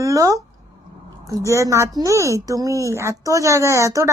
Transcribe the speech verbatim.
বললো যে নাতনি তুমি এত জায়গায় এত